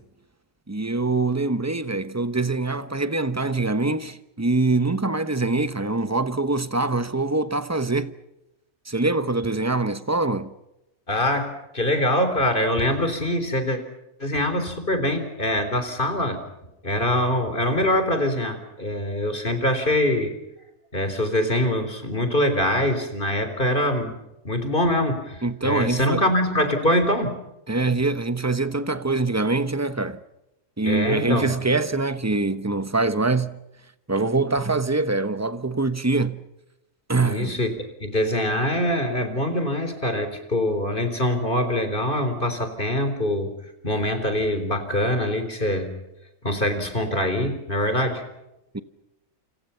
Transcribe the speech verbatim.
E eu lembrei, velho, que eu desenhava pra arrebentar antigamente e nunca mais desenhei, cara. Era um hobby que eu gostava, eu acho que eu vou voltar a fazer. Você lembra quando eu desenhava na escola, mano? Ah, que legal, cara. Eu lembro sim, você de- desenhava super bem. É, na sala era, o- era o melhor para desenhar. É, eu sempre achei é, seus desenhos muito legais. Na época era muito bom mesmo. Então, a É, gente, você fa- nunca mais praticou, então? é, a gente fazia tanta coisa antigamente, né, cara? E É, a gente então. esquece, né, que, que não faz mais. Mas vou voltar a fazer, velho. Era um hobby que eu curtia. Isso, e, e desenhar é, é bom demais, cara. É, tipo, além de ser um hobby legal, é um passatempo, um momento ali bacana ali que você consegue descontrair, não é verdade?